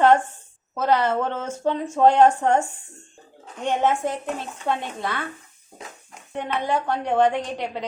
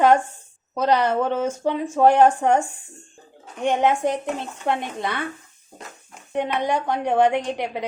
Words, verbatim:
Sauce ஒரு ஒரு spoon soya sauce இதெல்லாம் சேர்த்து மிக்ஸ் பண்ணிக்கலாம். இது நல்லா கொஞ்சம் வதக்கிட்ட பிறகு